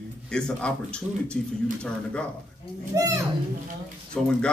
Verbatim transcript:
It's an opportunity for you to turn to God. Amen. So when God